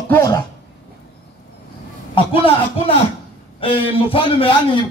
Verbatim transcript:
bora. Hakuna hakuna eh, mfalme yani